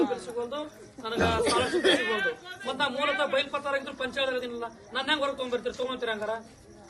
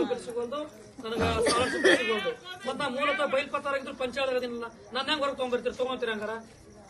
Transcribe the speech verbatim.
ಬೆಳೆಸಿಕೊಂಡು ನನಗೆ ಸ್ಕಾಲರ್ಶಿಪ್ ಬೆಳೆಸಿಕೊಂಡು ಮತ್ತೆ ಮೂರತ್ತ ಬೈಲ್ ಪತ್ತಾರ ಪಂಚಾಯತ್ ನನ್ನ ಹೆಂಗ್ ಹೊರಗೆ ತಗೊಂಡ್ಬರ್ತೀರಿ ತಗೊಂತೀರಿ ಹಂಗಾರ